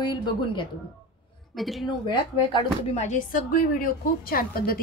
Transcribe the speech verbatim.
होईल बघून घ्या तुम्ही. मैत्रिणींनो, वेळात वेळ काढून तुम्ही माझे सगळे व्हिडिओ खूप छान पद्धतीने